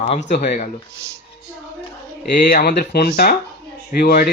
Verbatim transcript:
আরামসে হয়ে গেল। এই আমাদের ফোনটা ভিভো ওয়াই